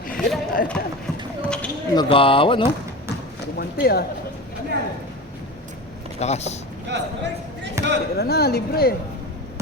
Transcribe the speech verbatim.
Nagawa, no? Gumanti ah. Takas. Tira na, libre.